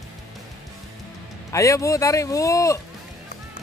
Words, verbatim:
Ayo Bu, tarik Bu.